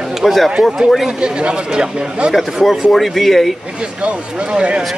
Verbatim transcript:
What's that, four forty? Yeah. Got the four forty V eight.